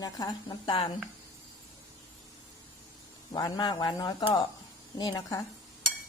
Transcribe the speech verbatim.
นะคะน้ำตาลหวานมากหวานน้อยก็นี่นะคะ